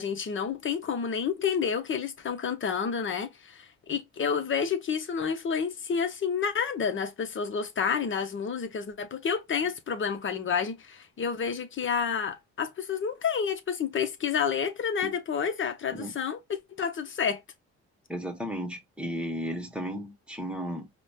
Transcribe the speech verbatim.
gente não tem como nem entender o que eles estão cantando, né? E eu vejo que isso não influencia, assim, nada nas pessoas gostarem das músicas, né? Porque eu tenho esse problema com a linguagem e eu vejo que a, as pessoas não têm. É tipo assim, pesquisa a letra, né? Depois a tradução e tá tudo certo. Exatamente. E eles também tinham